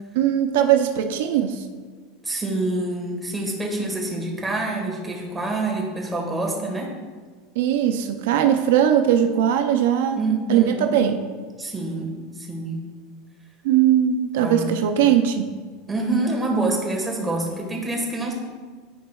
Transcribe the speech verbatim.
Hum, talvez espetinhos? Sim, sim, espetinhos assim de carne, de queijo coalho, que o pessoal gosta, né? Isso, carne, frango, queijo coalho já alimenta Uhum. bem. Sim, sim. Hum, talvez Então, cachorro quente? uhum, é uma boa, as crianças gostam, porque tem crianças que não